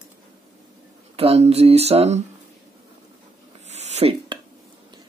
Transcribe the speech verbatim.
transition fit.